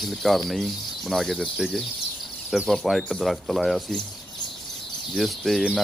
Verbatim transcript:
ਘਰ ਨਹੀਂ ਬਣਾ ਕੇ ਦਿੱਤੇ ਗਏ। ਸਿਰਫ ਆਪਾਂ ਇੱਕ ਦਰਖਤ ਲਾਇਆ ਸੀ ਜਿਸ 'ਤੇ ਇਹਨਾਂ